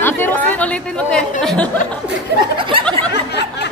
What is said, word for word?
Ate Rosin, ulitin mo, te.